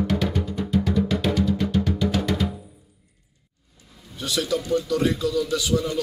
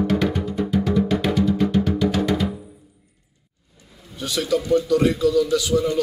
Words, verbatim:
Yo soy tan Puerto Rico donde suenan los